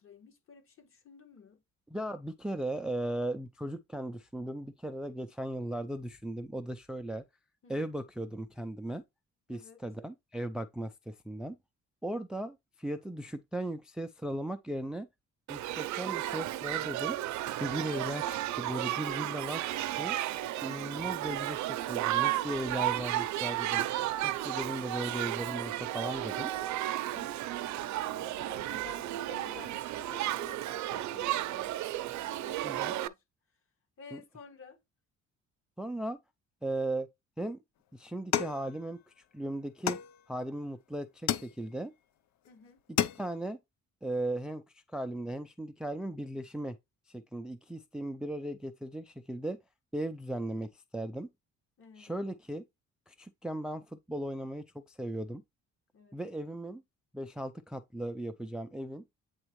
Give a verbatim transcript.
İbrahim, hiç böyle bir şey düşündün mü? Ya bir kere e, çocukken düşündüm, bir kere de geçen yıllarda düşündüm. O da şöyle, Hı ev hı. bakıyordum kendime bir Evet. siteden, ev bakma sitesinden. Orada fiyatı düşükten yükseğe sıralamak yerine yüksekten düşüğe sırala dedim. Ve bir evler çıktı, böyle bir villalar çıktı. İnanılmaz derecede şaşırdım. Nasıl evler varmış ya dedim. Keşke benim de böyle evlerim olsa falan dedim. Hı hı. Ve sonra Sonra e, hem şimdiki halim hem küçüklüğümdeki halimi mutlu edecek şekilde Hı hı. iki tane e, hem küçük halimde hem şimdiki halimin birleşimi şeklinde iki isteğimi bir araya getirecek şekilde bir ev düzenlemek isterdim. Evet. Şöyle ki küçükken ben futbol oynamayı çok seviyordum ve Evet. evimin beş altı katlı yapacağım evin